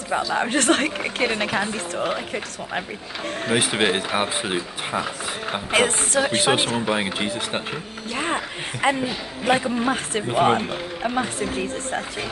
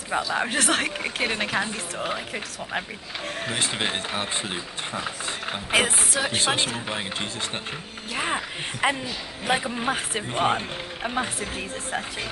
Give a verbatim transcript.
about that. I'm just like a kid in a candy store. Like I just want everything. Most of it is absolute tat. It's such. We saw funny someone buying a Jesus statue. Yeah, and like a massive one, a massive Jesus statue.